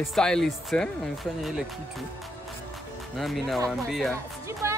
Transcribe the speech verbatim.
Stylist, eh? Wanafanya ile kitu. Nami nawaambia